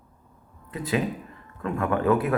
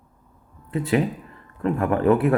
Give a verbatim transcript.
그치? 그럼 봐봐. 여기가